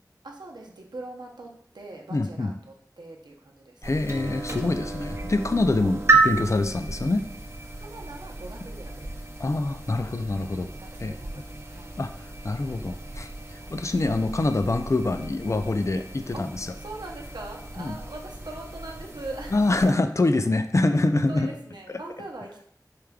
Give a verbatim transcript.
あ、そうです。ディプロマ取ってバチェラー取ってっていう感じです。うんうん、へえ、すごいですね。でカナダでも勉強されてたんですよね。カナダは語学ビザです。ああ、なるほどなるほど。えー、あ、なるほど。私ね、あのカナダバンクーバーにワーホリで行ってたんですよ。そうなんですか。うん、あ、私トロントなんです。ああ、遠いですね。遠いですね。バンクーバー